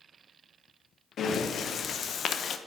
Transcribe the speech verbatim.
(no speech)